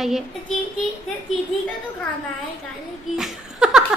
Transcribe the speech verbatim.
ये दीदी का तो खाना है खाने की